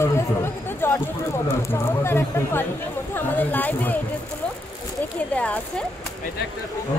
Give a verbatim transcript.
ড্রেসগুলো কিন্তু জর্জেটের মধ্যে চমৎকার একটা কোয়ালিটির মধ্যে আমাদের লাইভে এই ড্রেসগুলো দেখিয়ে দেওয়া আছে। এটা একটা